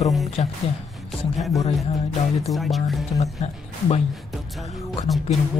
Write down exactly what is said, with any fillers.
Trong chắc nha, sinh hạ bồ rây hai đòi cho tôi ba chấm mặt nạ bay. Không pin